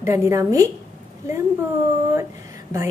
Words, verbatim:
dan dinamik lembut.